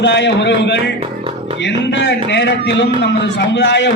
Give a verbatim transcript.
சமுதாய உறவுகள் எந்த நேரத்திலும் நமது சமுதாய